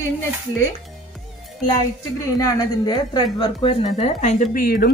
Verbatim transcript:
നെറ്റില് light green ആണ് ഇതിന്റെ thread work വരുന്നത്. അതിന്റെ ബീഡും